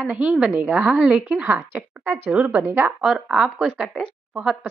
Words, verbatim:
नहीं बनेगा, हाँ, लेकिन हाँ, चटपटा ज़रूर बनेगा और आपको इसका टेस्ट बहुत पसंद